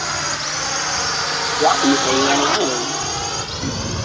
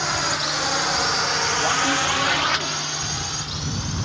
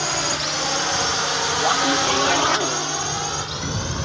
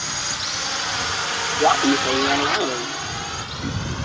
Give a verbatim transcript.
Yep, he's hanging on an island.